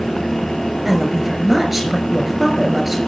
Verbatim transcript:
I love you very much, but your father loves you